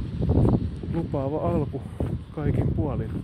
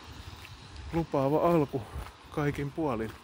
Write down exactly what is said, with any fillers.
Lupaava alku kaikin puolin.